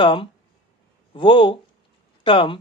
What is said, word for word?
term वो term